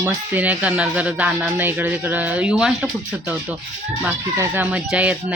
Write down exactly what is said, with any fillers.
मस्ती नाही करणार, जरा जाणार नाही इकडे तिकडं. युवांश तर खूप सतावतो, बाकी काय काय मज्जा येत नाही.